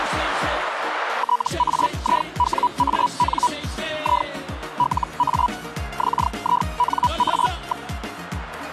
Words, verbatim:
(no speech)